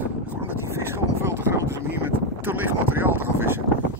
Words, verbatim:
Gewoon dat die vis gewoon veel te groot is om hier met te licht materiaal te gaan vissen.